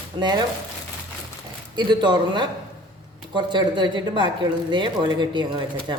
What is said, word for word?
അന്നേരം ഇത് തുറന്ന് കുറച്ചെടുത്ത് വെച്ചിട്ട് ബാക്കിയുള്ളത് ഇതേപോലെ കെട്ടി അങ്ങ് വെച്ചാൽ